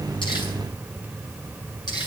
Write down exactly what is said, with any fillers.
(no speech)